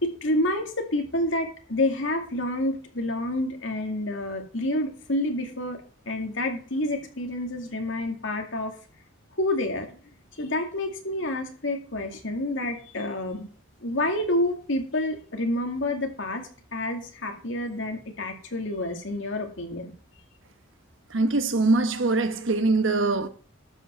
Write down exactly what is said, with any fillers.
It reminds the people that they have longed, belonged, and uh, lived fully before, and that these experiences remain part of who they are. So that makes me ask you a question that um why do people remember the past as happier than it actually was, in your opinion? Thank you so much for explaining the